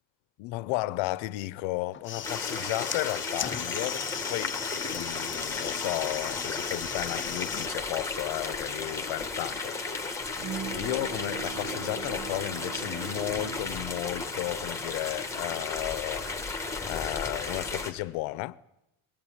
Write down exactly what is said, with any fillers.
Ma guarda, ti dico, una passeggiata in realtà, io poi mh, non lo so se, se poi dipende anche lui chi sia a posto, eh, perché lui dipende tanto. Io come la passeggiata la trovo invece molto, molto, come dire, eh, eh, una strategia buona